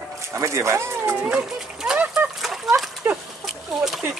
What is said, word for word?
Amit dia mas. Waduh, kulit.